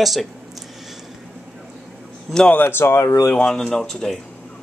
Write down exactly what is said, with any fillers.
Fantastic. No, that's all I really wanted to know today.